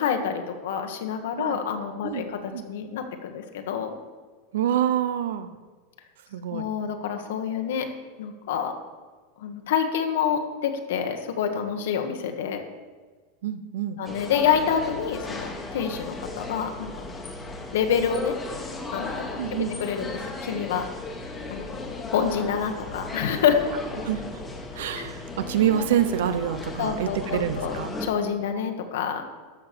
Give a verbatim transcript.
変えたりとかしながら、あの、丸いうんうん。形になってくんですけど。わあ、すごい。そう、だからそういうね、なんか、あの、体験もできて、すごい楽しいお店でうんうん。たんで、で、焼いた後にその店主の方が、あの、レベルをね、あの、決めてくれるんですよ。君は、あの、凡人だなとか。うん。あ、君はセンスがあるよとそうか言ってくれそうそうるんですか？そう、超人だねとか。